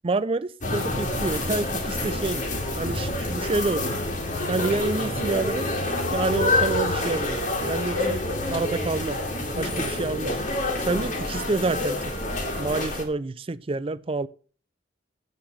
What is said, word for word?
Marmaris ya da kesiyor. Selçuk işte şey. Hani şöyle oluyor. Hani ya en iyisi yani. Yani o kanala bir şey alıyor. Ben de arada kalmam. Başka bir şey almam. Sen de ikisi de zaten. Maliyet olarak yüksek, yerler pahalı.